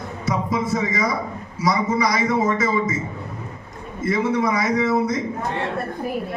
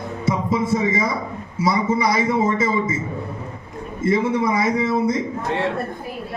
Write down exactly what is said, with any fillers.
తప్పనిసరిగా మనకున్న ఆయుధం ఒకటే ఒకటి. ఏముంది మన ఆయుధం? ఏముంది?